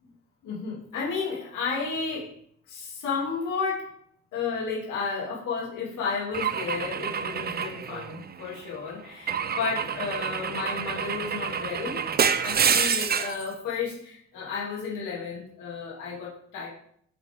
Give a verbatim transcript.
Mhm. I mean, I somewhat uh, like, uh, of course, if I was there, it would have been fun for sure. But uh, my mother was not well. Actually, like, uh, first uh, I was in eleventh. Uh, I got type.